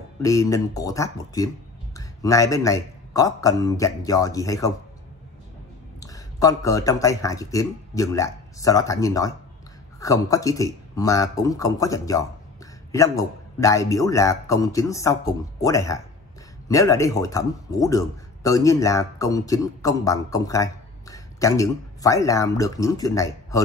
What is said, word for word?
đi Ninh Cổ Tháp một chuyến. Ngài bên này có cần dặn dò gì hay không? Con cờ trong tay Hạ Trực Tiến dừng lại, sau đó thản nhiên nói, không có chỉ thị mà cũng không có dặn dò. Long Ngục đại biểu là công chính sau cùng của đại hạ. Nếu là đi hội thẩm ngũ đường, tự nhiên là công chính, công bằng, công khai. Chẳng những phải làm được những chuyện này hơn